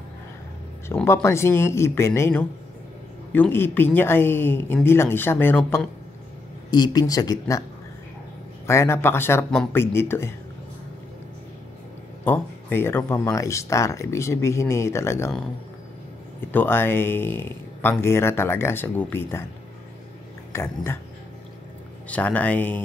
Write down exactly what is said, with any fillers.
So, kung papansin nyo yung ipin, eh, no? Yung ipin niya ay hindi lang isa, mayroon pang ipin sa gitna. Kaya napakasarap mampid nito, eh. Oh, mayroon pang mga star. Ibig sabihin, eh, talagang ito ay panggera talaga sa gupitan. Ganda. Sana ay